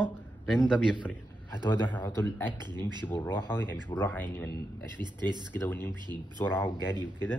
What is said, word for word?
لان ده بيفرق. حتى برضه احنا على طول الاكل يمشي بالراحه، يعني مش بالراحه يعني ما يبقاش فيه ستريس كده، ونمشي بسرعه وجري وكده.